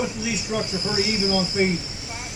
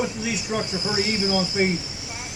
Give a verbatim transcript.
Most of these trucks are pretty even on feed.